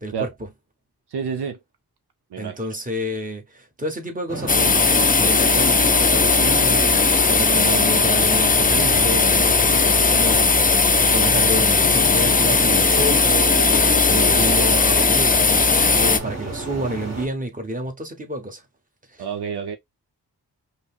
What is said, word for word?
del Claro. cuerpo. Sí, sí, sí. Me imagino. Entonces, todo ese tipo de cosas son directamente precauciones para que no ocurra algo más potente, como tomar algo de electricidad que pase en la choza, o lo metemos al bus, o para que lo suban y lo envíen y coordinamos todo ese tipo de cosas. Ok, ok.